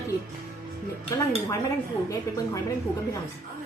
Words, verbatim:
ผิดก็ลังหมูหอยไม่ได้ผูกไงไปเบิ่งหอยไม่ได้ผูกกันพี่น้อง